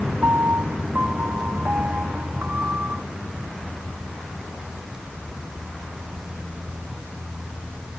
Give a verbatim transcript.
(no speech)